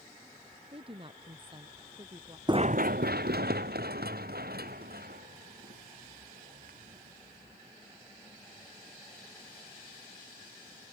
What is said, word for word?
They do not consent to be blocked.